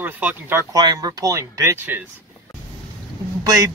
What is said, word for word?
with fucking Dark Quiet and we're pulling bitches. Babe.